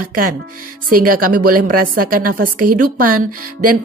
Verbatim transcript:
sehingga kami boleh merasakan nafas kehidupan dan